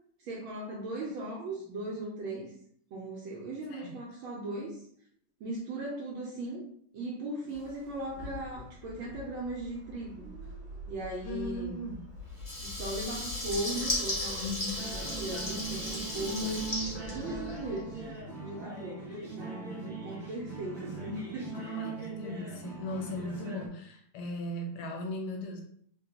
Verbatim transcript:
Você coloca dois ovos, dois ou três, como você. Eu geralmente Certo. coloco só dois, mistura tudo assim, e por fim você coloca tipo oitenta gramas de trigo. E aí Hum, só levar pro forno, colocar um bastante tempo no forno, uns vinte minutos. Já tá pronto. No, no ponto perfeito, assim. ai, que delícia. Nossa, é muito bom. É, brownie, meu Deus.